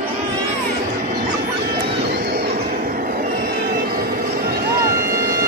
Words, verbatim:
(no speech)